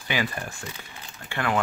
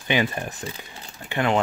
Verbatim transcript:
Fantastic. I kind of want